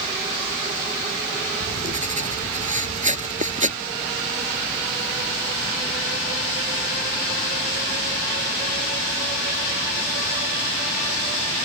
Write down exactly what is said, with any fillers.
(no speech)